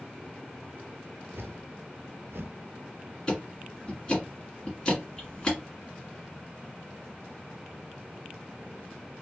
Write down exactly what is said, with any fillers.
(no speech)